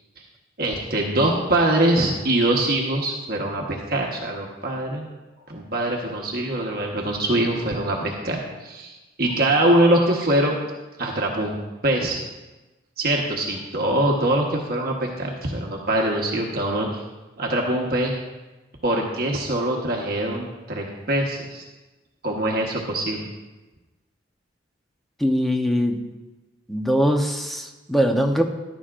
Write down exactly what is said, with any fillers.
Este, dos padres y dos hijos fueron a pescar, o sea, dos padres, un padre fue con su hijo, otro padre fue con su hijo, fueron a pescar. Y cada uno de los que fueron atrapó un pez, ¿cierto? Sí, todos, todos los que fueron a pescar, o sea, los dos padres y dos hijos, cada uno atrapó un pez. ¿Por qué solo trajeron tres peces? ¿Cómo es eso posible? Si dos, bueno, tengo que